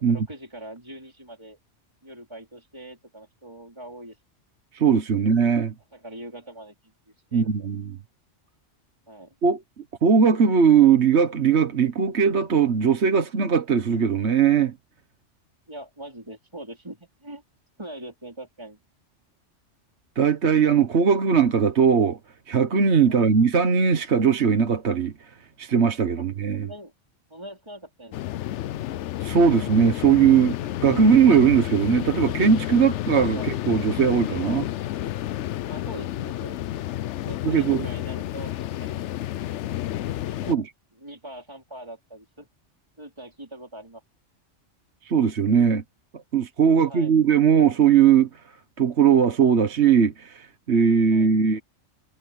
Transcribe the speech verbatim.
うん、ろくじからじゅうにじまで夜バイトしてとかの人が多いです。そうですよね。朝から夕方まで研究して。うんはい、お工学部、理学、理学、理工系だと女性が少なかったりするけどね。いや、マジでそうですね。少ないですね、確かに。大体、あの、工学部なんかだと、ひゃくにんいたらに、さんにんしか女子がいなかったりしてましたけどあ、そんね。なに、そんなに少なかったんですね。そうですね。そういう学部にもよるんですけどね。例えば建築学科がはい。結構女性が多いかな。まあそうですね。建だけど、築士とかになると、そうです。にパーセント、さんパーセントだったりするするってのは聞いたことあります。そうですよね。工学はい。部でもそういうところはそうだし、えはい。ー